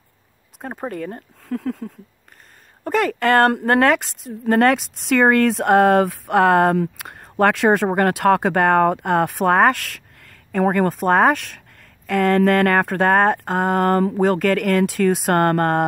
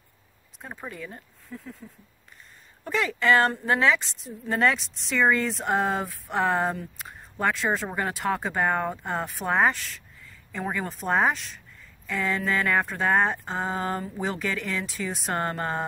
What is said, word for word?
It's kind of pretty, isn't it? Okay, um, the next the next series of um, lectures, we're going to talk about uh, Flash and working with Flash, and then after that, um, we'll get into some. Uh,